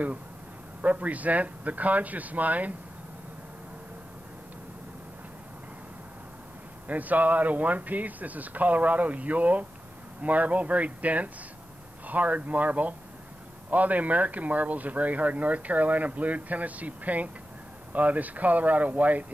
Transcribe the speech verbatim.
to represent the conscious mind, and it's all out of one piece. This is Colorado Yule marble, very dense, hard marble. All the American marbles are very hard. North Carolina blue, Tennessee pink, uh, this Colorado white